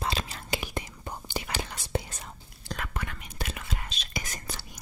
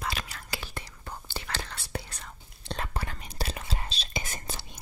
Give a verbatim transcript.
farmi anche il tempo di fare la spesa. L'abbonamento HelloFresh è senza vincoli,